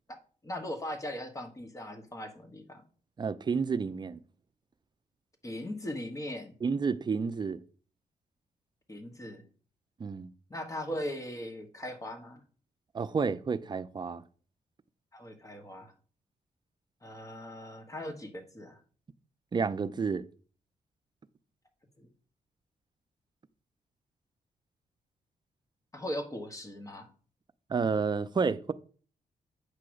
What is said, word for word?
那那如果放在家里，它是放地上还是放在什么地方？呃，瓶子里面。瓶子里面。瓶子瓶子。瓶子。嗯。那它会开花吗？呃，会会开花。它会开花。呃，它有几个字啊？两个字。它会有果实吗？呃，会会。